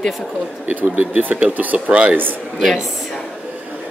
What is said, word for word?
Difficult. It would be difficult to surprise them. Yes.